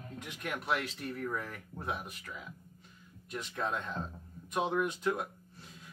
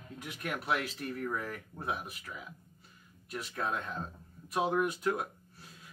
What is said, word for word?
You just can't play Stevie Ray without a Strat. Just gotta have it. That's all there is to it.